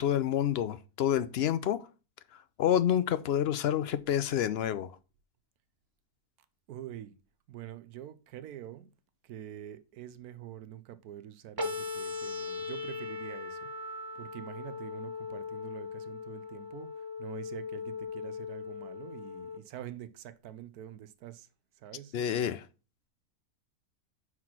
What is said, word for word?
todo el mundo todo el tiempo o nunca poder usar un G P S de nuevo. Uy, bueno, yo creo que es mejor nunca poder usar un G P S de nuevo. Yo preferiría eso, porque imagínate uno compartiendo la ubicación todo el tiempo, no desea que alguien te quiera hacer algo malo y, y saben exactamente dónde estás, ¿sabes? Sí,